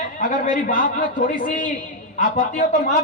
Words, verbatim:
अगर मेरी बात में थोड़ी सी आपत्ति हो तो माफ